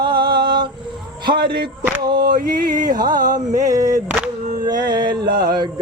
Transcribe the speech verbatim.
हर कोई हमें दिल लगा।